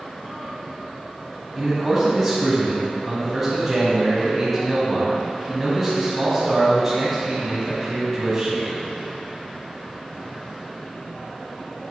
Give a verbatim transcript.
In the course of his scrutiny, on the first of January, eighteen oh one, he noticed a small star which next evening appeared to have shaken.